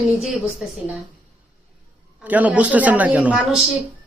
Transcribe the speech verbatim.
নিজেই বুঝতেছি না কেন বুঝতেছেন না কেন মানসিক